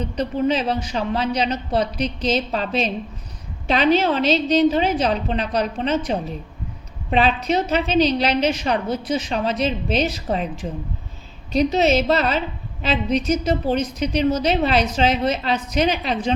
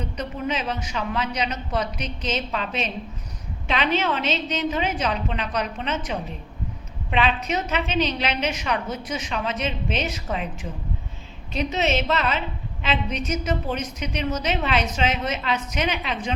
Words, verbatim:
গুরুত্বপূর্ণ এবং সম্মানজনক পদটি কে পাবেন তা নিয়ে অনেক দিন ধরে জল্পনা কল্পনা চলে। প্রার্থীও থাকেন ইংল্যান্ডের সর্বোচ্চ সমাজের বেশ কয়েকজন, কিন্তু এবার এক বিচিত্র পরিস্থিতির মধ্যে ভাইসরয় হয়ে আসছেন একজন